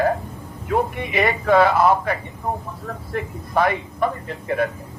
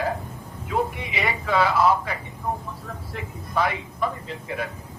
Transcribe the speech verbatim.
है, जो कि एक आपका हिंदू, मुस्लिम, सिख, ईसाई सभी मिलकर रहते हैं।